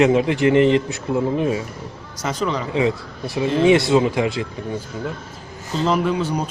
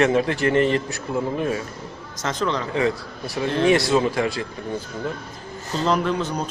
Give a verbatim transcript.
Genlerde C N yetmiş kullanılıyor ya. Sensör olarak mı? Evet. Mesela ee, niye siz onu tercih etmediniz bunda? Kullandığımız motor